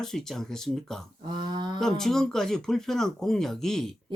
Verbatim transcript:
수 있지 않겠습니까? 아. 그럼 지금까지 불편한 공약이